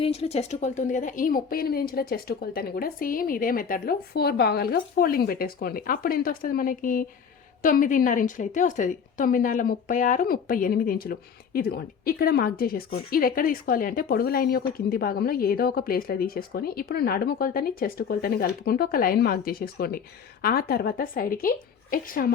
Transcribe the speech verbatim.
ఇంచుల చెస్ట్ కొలత ఉంది కదా, ఈ ముప్పై ఎనిమిది ఇంచుల చెస్ట్ కొలతని కూడా సేమ్ ఇదే మెథడ్లో ఫోర్ భాగాలుగా ఫోల్డింగ్ పెట్టేసుకోండి. అప్పుడు ఎంత వస్తుంది మనకి, తొమ్మిదిన్నర ఇంచులు అయితే వస్తుంది. తొమ్మిదిన్నర ముప్పై ఆరు ముప్పై ఎనిమిది ఇంచులు ఇదిగోండి ఇక్కడ మార్క్ చేసేసుకోండి. ఇది ఎక్కడ తీసుకోవాలి అంటే పొడుగు లైన్ యొక్క కింది భాగంలో ఏదో ఒక ప్లేస్లో తీసేసుకొని ఇప్పుడు నడుము కొలతని చెస్ట్ కొలతని కలుపుకుంటూ ఒక లైన్ మార్క్ చేసేసుకోండి. ఆ తర్వాత సైడ్కి ఎక్స్ట్రా